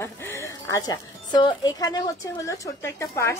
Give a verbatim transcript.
আচ্ছা, সো এখানে হচ্ছে হলো ছোট্ট একটা পার্স